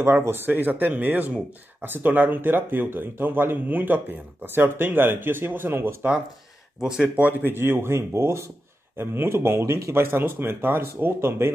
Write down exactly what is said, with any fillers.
levar vocês até mesmo a se tornar um terapeuta. Então vale muito a pena, tá certo? Tem garantia. Se você não gostar, você pode pedir o reembolso. É muito bom. O link vai estar nos comentários ou também